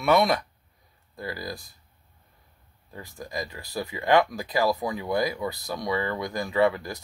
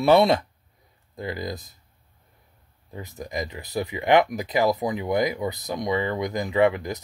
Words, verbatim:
Pomona. There it is. There's the address. So if you're out in the California way or somewhere within driving distance,